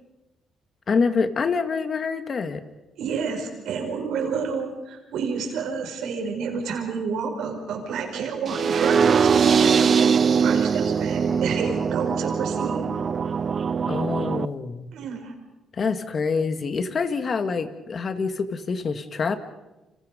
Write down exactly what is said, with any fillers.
I never I never even heard that. Yes, and when we were little, we used to, uh, say it, and every time we walk a a black cat walked in front of us, five steps back, and go to proceed. Oh, Yeah. that's crazy. It's crazy how like how these superstitions trap